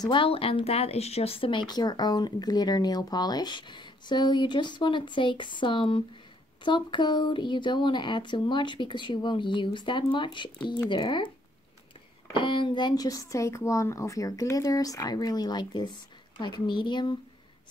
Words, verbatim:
as well, and that is just to make your own glitter nail polish. So you just want to take some top coat. You don't want to add too much because you won't use that much either. And then just take one of your glitters. I really like this like medium